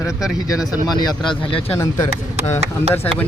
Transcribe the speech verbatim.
खरं तर ही जनसन्मान यात्रा झाल्याच्या नंतर आमदार साहेबांनी